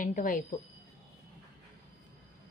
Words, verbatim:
front వైపు